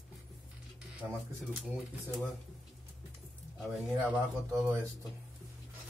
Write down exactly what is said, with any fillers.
Nada más que se lo pongo aquí se va a venir abajo todo esto.